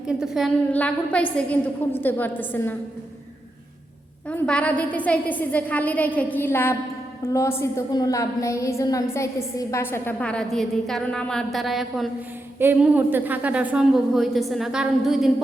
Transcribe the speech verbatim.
কিন্তু ফ্যান লাগু পাইছে কিন্তু খুলতে পারতেছে না। এখন ভাড়া দিতে চাইতেছি যে খালি রেখে কি লাভ, লসই তো কোনো লাভ নাই। এই জন্য আমি চাইতেছি বাসাটা ভাড়া দিয়ে দিই, কারণ আমার দ্বারা এখন এই মুহূর্তে থাকাটা সম্ভব হইতেছে না, কারণ দুই দিন